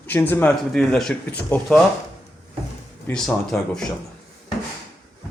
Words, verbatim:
İkinci mərtəbədə yerləşir üç otaq, bir sanitar qovşağı.